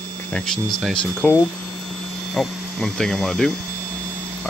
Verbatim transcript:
Connection's nice and cold. Oh, one thing I want to do.